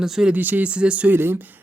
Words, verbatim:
söylediği şeyi size söyleyeyim.